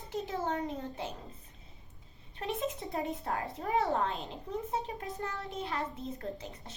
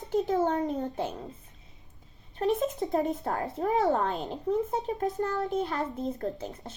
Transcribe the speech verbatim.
to learn new things. twenty-six to thirty stars. You are a lion. It means that your personality has these good things: a